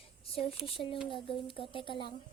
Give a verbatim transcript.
So, social yung gagawin ko. Teka lang.